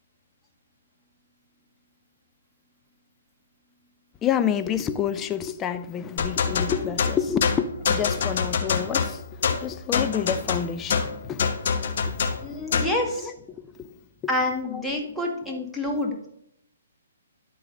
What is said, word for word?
Yeah, maybe schools should start with weekly classes, just one or two hours, to slowly build a foundation. Mm, yes, and they could include